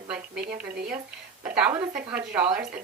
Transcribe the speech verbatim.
like many of my videos, but that one is like a hundred dollars, and